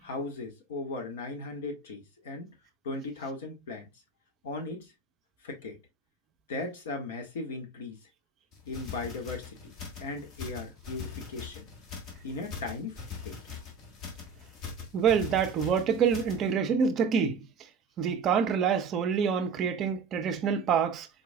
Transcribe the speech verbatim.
houses over nine hundred trees and twenty thousand plants on its facade. That's a massive increase in biodiversity and air purification in a tiny facade. Well, that vertical integration is the key. We can't rely solely on creating traditional parks